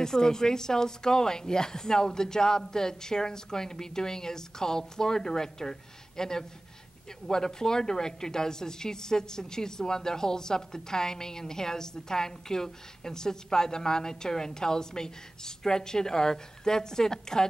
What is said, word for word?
little gray cells going. Yes. Now, the job that Sharon's going to be doing is called floor director. And if what a floor director does is she sits and she's the one that holds up the timing and has the time cue and sits by the monitor and tells me, stretch it, or that's it, cut